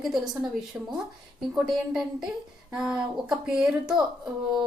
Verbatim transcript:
తెలుసున్న విషయము. ఇంకోటి ఏంటంటే ఒక పేరుతో